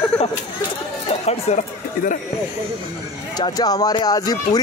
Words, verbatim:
इधर चाचा हमारे आज ही पूरी